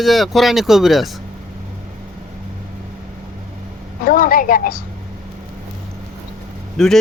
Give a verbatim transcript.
যে কোরআনী কবিরাজ দুটোই জানিস দুটোই